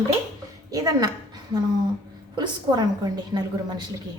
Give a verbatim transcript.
అంటే ఏదన్నా మనం పులుసు కూర అనుకోండి నలుగురు మనుషులకి